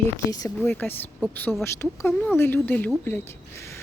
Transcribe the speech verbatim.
Якийсь або якась попсова штука, ну але люди люблять.